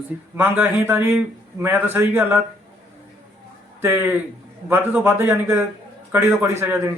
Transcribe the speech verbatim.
ਮੰਗ ਅਸੀਂ ਤਾਂ ਜੀ ਮੈਂ ਤਾਂ ਸਹੀ ਗੱਲ ਆ ਤੇ ਵੱਧ ਤੋਂ ਵੱਧ ਯਾਨੀ ਕਿ ਕੜੀ ਤੋਂ ਕੜੀ ਸਜ਼ਾ ਦੇਣੀ